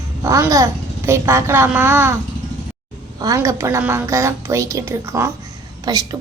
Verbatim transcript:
வாங்க போய் பார்க்கலாமா? வாங்க இப்போ நம்ம அங்கே தான் போய்கிட்டு இருக்கோம். ஃபஸ்ட்டு